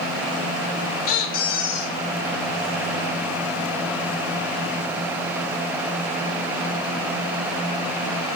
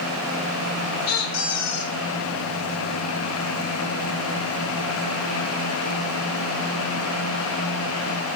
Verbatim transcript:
(no speech)